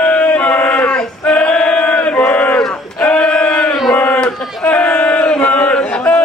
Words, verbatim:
Edward! Edward! Edward! Edward!